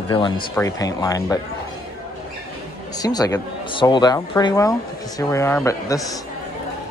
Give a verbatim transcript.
Villain spray paint line, but it seems like it sold out pretty well. You can see where we are, but this